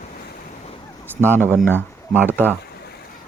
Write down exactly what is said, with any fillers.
ಸ್ನಾನವನ್ನು ಮಾಡ್ತಾ